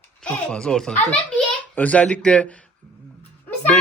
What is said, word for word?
Çok evet. fazla ortalıkta. Bir... Özellikle